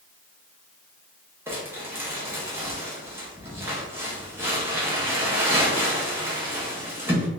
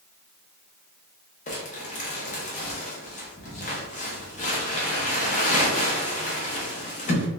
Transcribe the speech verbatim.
(no speech)